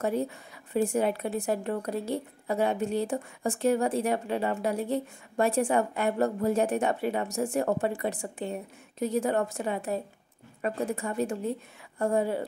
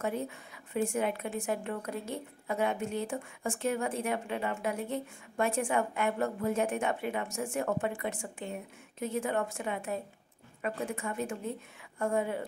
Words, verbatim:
करिए, फिर इसे राइट का निशान ड्रॉ करेंगे अगर आप भी लिए तो। उसके बाद इधर अपना नाम डालेंगे। बाई चांस आप ऐप लॉक भूल जाते हैं तो अपने नाम से इसे ओपन कर सकते हैं, क्योंकि इधर ऑप्शन आता है। आपको दिखा भी दूँगी, अगर